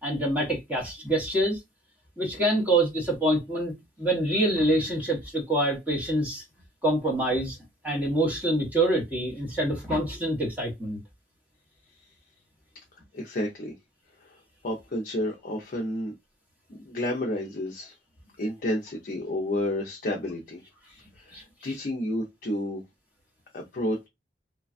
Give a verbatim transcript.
and dramatic gas- gestures, which can cause disappointment when real relationships require patience, compromise, and emotional maturity instead of constant excitement. Exactly. Pop culture often glamorizes intensity over stability, teaching youth to approach